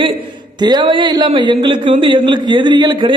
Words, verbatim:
தேவையே இல்லாம எங்களுக்கு வந்து எங்களுக்கு எதிரிகள் கிடையாது.